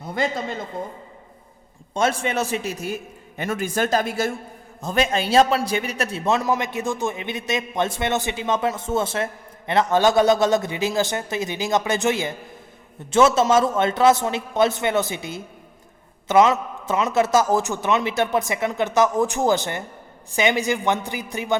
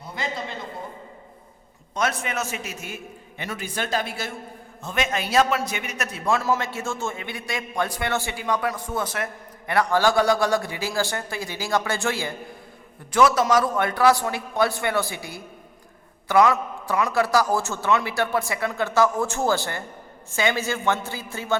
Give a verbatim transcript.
હવે તમે લોકો પલ્સ વેલોસિટીથી એનું રિઝલ્ટ આવી ગયું. હવે અહીંયા પણ જેવી રીતે રિબાઉન્ડમાં મેં કીધું હતું એવી રીતે પલ્સ વેલોસિટીમાં પણ શું હશે, એના અલગ અલગ અલગ રીડિંગ હશે. તો એ રીડિંગ આપણે જોઈએ. જો તમારું અલ્ટ્રાસોનિક પલ્સ વેલોસિટી ત્રણ ત્રણ કરતાં ઓછું ત્રણ મીટર પર સેકન્ડ કરતાં ઓછું હશે, same is one three three one